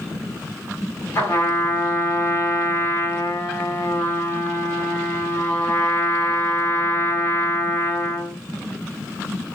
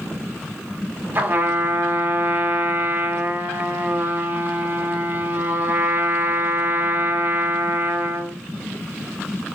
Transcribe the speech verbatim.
(no speech)